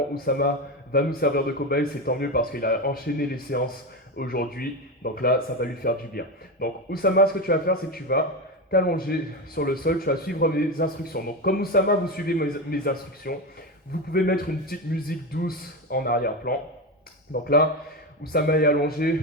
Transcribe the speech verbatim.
Oussama va nous servir de cobaye, c'est tant mieux parce qu'il a enchaîné les séances aujourd'hui. Donc là, ça va lui faire du bien. Donc Oussama, ce que tu vas faire, c'est que tu vas t'allonger sur le sol, tu vas suivre mes instructions. Donc comme Oussama, vous suivez mes, mes instructions. Vous pouvez mettre une petite musique douce en arrière-plan. Donc là, Oussama est allongé.